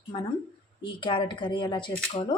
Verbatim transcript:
మనం ఈ carrot curry ఎలా చేసుకోవాలో